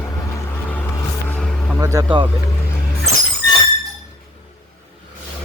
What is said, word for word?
আমরা যেতে হবে।